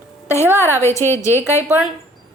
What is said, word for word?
તહેવાર આવે છે, જે કાંઈ પણ